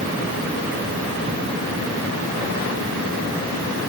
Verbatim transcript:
(no speech)